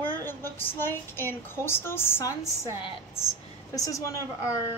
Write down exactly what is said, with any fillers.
It looks like in Coastal Sunsets. This is one of our